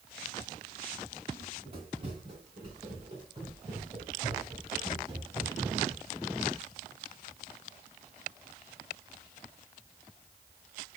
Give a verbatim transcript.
(no speech)